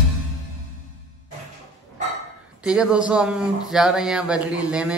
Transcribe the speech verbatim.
ठीक है दोस्तों, हम जा रहे हैं बैटरी लेने।